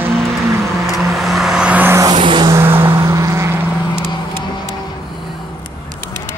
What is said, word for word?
(no speech)